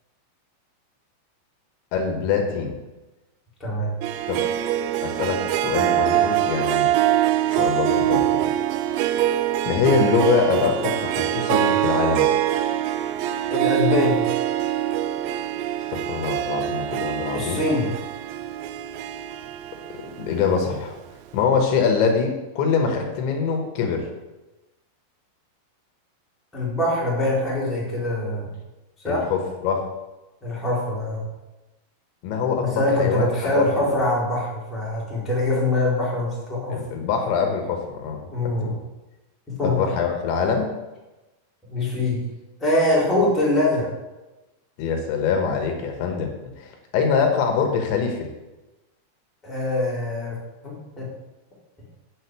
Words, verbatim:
البلاتين. تمام. طب أسألك سؤال برضه يعني إن شاء الله تجاوبه. ما هي اللغة الأكثر تحدثًا في العالم؟ الألماني. استغفر الله العظيم العظيم. الصيني. إجابة صحيحة. ما هو الشيء الذي كل ما خدت منه كبر؟ البحر باين حاجة زي كده، صح؟ الحفرة. الحفرة آه. ما هو بس أكبر أنا كنت حيوان في بتخيل الأرض؟ الحفرة على البحر، فعشان كده جه في دماغي البحر نفس الحفرة. البحر قبل الحفرة اه أمم. أكبر حيوان في العالم؟ مش فيه. آه الحوت الأزرق. يا سلام عليك يا فندم. أين يقع برج خليفة؟ آه